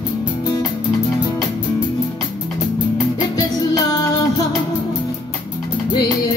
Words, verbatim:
If it's love, really.